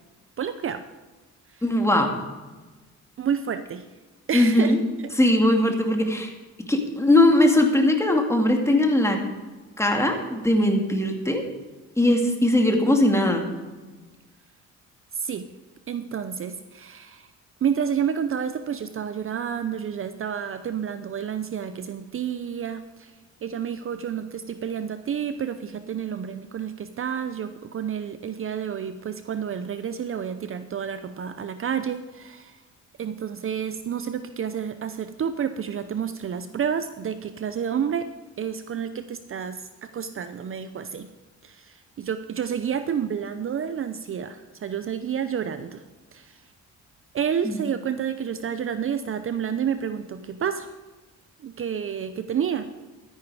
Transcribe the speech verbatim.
Ponle cuidado. Wow. Muy fuerte. Ujú. Sí, muy fuerte, porque es que no me sorprende que los hombres tengan la cara de mentirte y, es, y seguir como si nada. Sí, entonces, mientras ella me contaba esto, pues yo estaba llorando, yo ya estaba temblando de la ansiedad que sentía. Ella me dijo, yo no te estoy peleando a ti, pero fíjate en el hombre con el que estás, yo con él el día de hoy, pues cuando él regrese le voy a tirar toda la ropa a la calle. Entonces, no sé lo que quieras hacer, hacer tú, pero pues yo ya te mostré las pruebas de qué clase de hombre es con el que te estás acostando, me dijo así. Y yo, yo seguía temblando de la ansiedad, o sea, yo seguía llorando. Él se dio cuenta de que yo estaba llorando y estaba temblando y me preguntó qué pasa, qué, qué tenía.